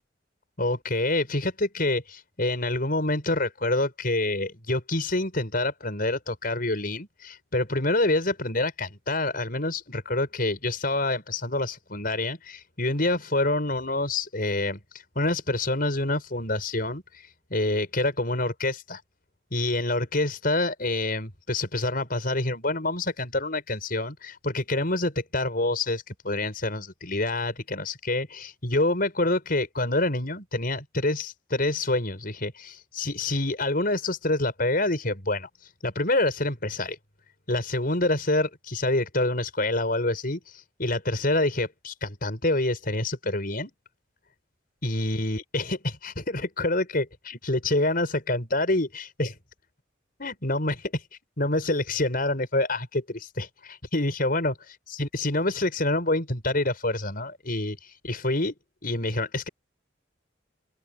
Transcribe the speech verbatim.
Ok, fíjate que en algún momento recuerdo que yo quise intentar aprender a tocar violín, pero primero debías de aprender a cantar. Al menos recuerdo que yo estaba empezando la secundaria y un día fueron unos, eh, unas personas de una fundación eh, que era como una orquesta. Y en la orquesta, eh, pues empezaron a pasar y dijeron, bueno, vamos a cantar una canción porque queremos detectar voces que podrían sernos de utilidad y que no sé qué. Y yo me acuerdo que cuando era niño tenía tres, tres sueños. Dije, si, si alguno de estos tres la pega, dije, bueno, la primera era ser empresario. La segunda era ser quizá director de una escuela o algo así. Y la tercera dije, pues cantante, oye, estaría súper bien. Y recuerdo que le eché ganas a cantar y no me, no me seleccionaron y fue, ah, qué triste. Y dije, bueno, si, si no me seleccionaron voy a intentar ir a fuerza, ¿no? Y, y fui y me dijeron, es que